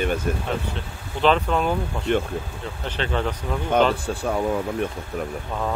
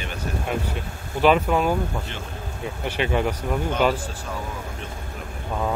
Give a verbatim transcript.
Udarı falan olmuyor mu? Yox, yox. Yox, hər şey qaydasındadır. Udarı səsi alan adam yoxlatdıra bilər.